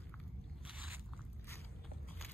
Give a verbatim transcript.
(no speech)